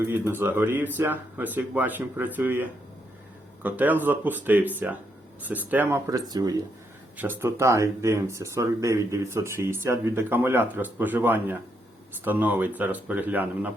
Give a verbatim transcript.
Відповідно, загорівся, ось як бачимо, працює. Котел запустився. Система працює. Частота, як дивимося, сорок дев'ять дев'ятсот шістдесят. Від акумулятора споживання становить, зараз переглянемо, на